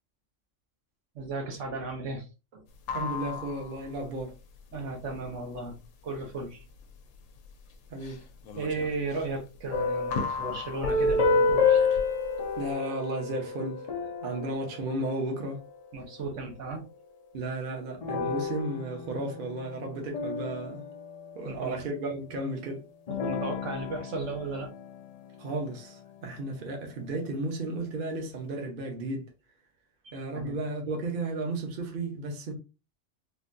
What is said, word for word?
ازيك يا سعد، انا عامل ايه؟ الحمد لله يا اخويا، والله ايه الاخبار؟ انا تمام والله، كله فل. حبيبي. ايه رأيك آه، في برشلونة كده اليومين دول؟ لا والله زي الفل. عندنا ماتش مهم اهو بكره. مبسوط انت ها؟ لا لا لا، الموسم خرافي والله، يا رب تكمل بقى انت على مت- خير بقى ونكمل كده. انت متوقع اللي بيحصل ده ولا لا؟ خالص، احنا في في بدايه الموسم قلت بقى لسه مدرب بقى جديد. يا رب ايوه. بقى، هو كده كده هيبقى موسم صفري بس.